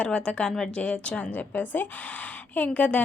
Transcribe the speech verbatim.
తర్వాత కన్వర్ట్ చేయొచ్చు అని చెప్పేసి ఇంకా